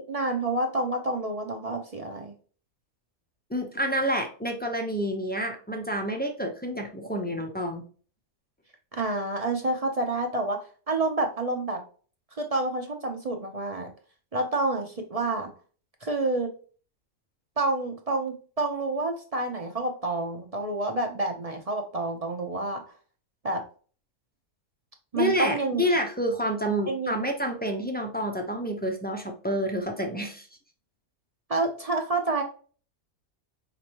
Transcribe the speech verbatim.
นานเพราะว่าตองว่าตองรู้ว่าตองเขาแบบสีอะไรอืมอันนั้นแหละในกรณีเนี้ยมันจะไม่ได้เกิดขึ้นกับทุกคนไงน้องตองอ่าเออใช่เข้าใจได้แต่ว่าอารมณ์แบบอารมณ์แบบคือตองเป็นคนชอบจำสูตรมากๆแล้วตองอะคิดว่าคือตองตองตองรู้ว่าสไตล์ไหนเข้ากับตองตองรู้ว่าแบบแบบไหนเข้ากับตองตองรู้ว่าแบบมันนี่แหละต้องยังนี่แหละคือความจำควายังยัง มไม่จำเป็นที่น้องตองจะต้องมี personal shopper เธอเข้าใจไหม เขาเข้าใจ